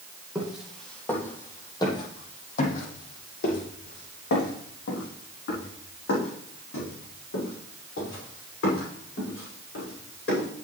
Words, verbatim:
(no speech)